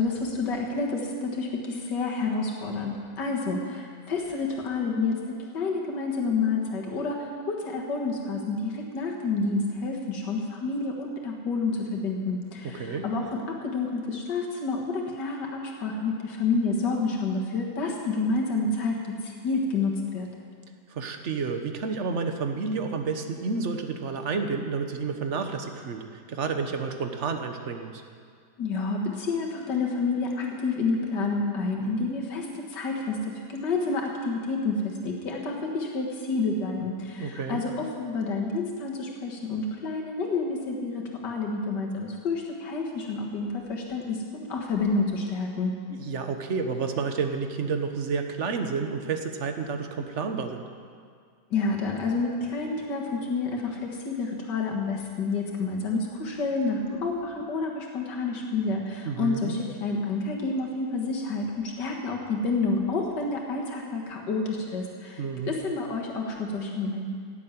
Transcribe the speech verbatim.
Das, was du da erklärt hast, ist natürlich wirklich sehr herausfordernd. Also, feste Rituale wie jetzt eine kleine gemeinsame Mahlzeit oder kurze Erholungsphasen direkt nach dem Dienst helfen schon, Familie und Erholung zu verbinden. Okay. Aber auch ein abgedunkeltes Schlafzimmer oder klare Absprachen mit der Familie sorgen schon dafür, dass die gemeinsame Zeit gezielt genutzt wird. Verstehe. Wie kann ich aber meine Familie auch am besten in solche Rituale einbinden, damit sich niemand vernachlässigt fühlt? Gerade wenn ich ja mal spontan einspringen muss. Ja, beziehe einfach deine Familie aktiv in die Planung ein, indem ihr feste Zeitfenster für gemeinsame Aktivitäten festlegt, die einfach wirklich flexibel bleiben. Okay. Also offen über deinen Dienstplan zu sprechen und kleine, regelmäßige Rituale wie gemeinsames Frühstück helfen schon auf jeden Fall, Verständnis und auch Verbindung zu stärken. Ja, okay, aber was mache ich denn, wenn die Kinder noch sehr klein sind und feste Zeiten dadurch kaum planbar sind? Ja, dann, also mit kleinen Kindern funktionieren einfach flexible Rituale am besten. Jetzt gemeinsames Kuscheln, nach dem Aufwachen oder aber spontane Spiele. Und Mhm. solche kleinen Anker geben auf jeden Fall Sicherheit und stärken auch die Bindung, auch wenn der Alltag mal chaotisch ist. Gibt Mhm. es denn bei euch auch schon solche Momente?